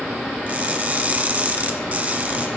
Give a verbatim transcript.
(no speech)